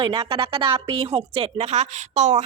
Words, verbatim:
เลยนะกรกฎาคมปีหกเจ็ดนะคะต่อ